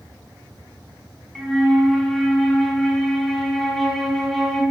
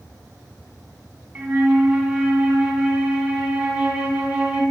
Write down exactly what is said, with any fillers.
(no speech)